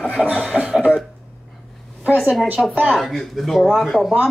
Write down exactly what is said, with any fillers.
But presidential fact, Barack Obama